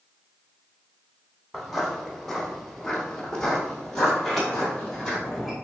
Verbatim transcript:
(no speech)